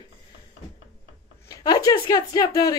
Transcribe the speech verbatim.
I just got snapped out of